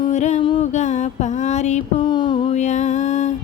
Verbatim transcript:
దూరముగా పారిపోయా